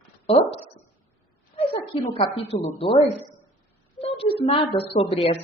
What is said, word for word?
Ops, mas aqui no capítulo dois não diz nada sobre essa